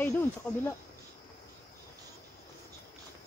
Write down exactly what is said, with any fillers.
Ay, doon sa kabila.